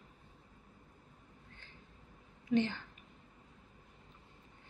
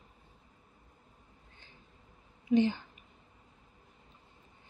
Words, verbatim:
இல்லையா?